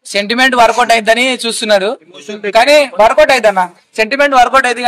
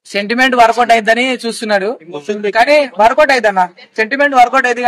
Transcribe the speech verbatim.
sentiment work out అయిద్దని చూస్తున్నాడు, కానీ work out అయిద్దన్నా sentiment work out అయితే